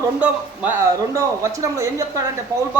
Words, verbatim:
రెండో రెండో వచనంలో ఏం చెప్తాడంటే పౌలు